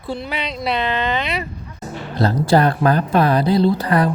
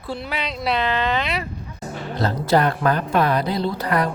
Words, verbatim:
คุณมากนะหลังจากหมาป่าได้รู้ทาง